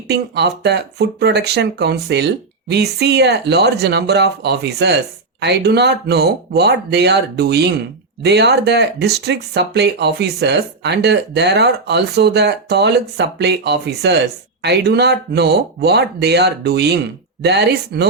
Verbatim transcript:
meeting of the Food Protection Council, we see a large number of officers. I do not know what they are doing. They are the district supply officers and there are also the taluk supply officers. I do not know what they are doing. There is no